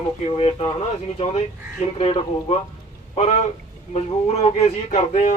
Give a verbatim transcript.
ਮੁੱਕੇ ਹੋਏ ਇੱਟਾਂ, ਹੈ ਨਾ। ਅਸੀਂ ਨਹੀਂ ਚਾਹੁੰਦੇ ਕਿ ਇਨਕ੍ਰੀਏਟ ਹੋਊਗਾ, ਪਰ ਮਜਬੂਰ ਹੋ ਕੇ ਅਸੀਂ ਕਰਦੇ ਹਾਂ।